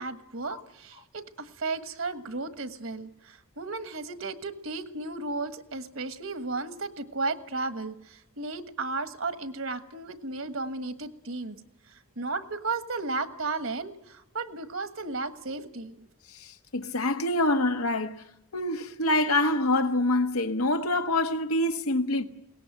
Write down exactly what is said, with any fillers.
At work, it affects her growth as well. Women hesitate to take new roles, especially ones that require travel, late hours, or interacting with male dominated teams. Not because they lack talent, but because they lack safety. Exactly, you're right. Hmm, Like I have heard women say no to opportunities simply